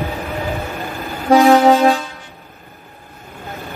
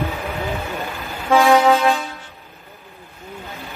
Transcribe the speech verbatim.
(no speech)